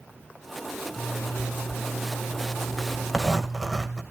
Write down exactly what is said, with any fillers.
(no speech)